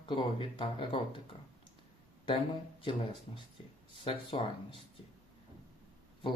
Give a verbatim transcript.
крові та еротика, теми тілесності, сексуальності,